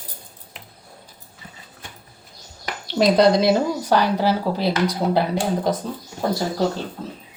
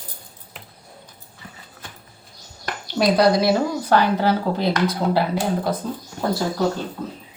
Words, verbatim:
మిగతాది నేను సాయంత్రానికి ఉపయోగించుకుంటా అండి, అందుకోసం కొంచెం ఎక్కువ కలుపుకుంటాను.